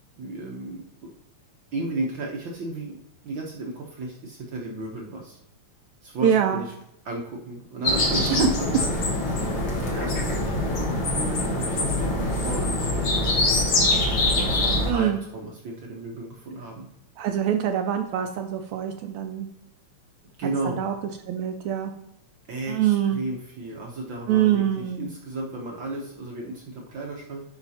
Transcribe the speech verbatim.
Ähm, irgendwie den kleinen, ich hatte irgendwie die ganze Zeit im Kopf, vielleicht ist hinter den Möbeln was. Das wollte ja. ich nicht angucken. Und dann Albtraum, was wir hinter den Möbeln gefunden haben. Also hinter der Wand war es dann so feucht und dann hat es dann da Genau. auch geschimmelt, ja. Mhm. Extrem viel. Also da war wirklich Mm. insgesamt, wenn man alles, also wir hatten es hinterm Kleiderschrank,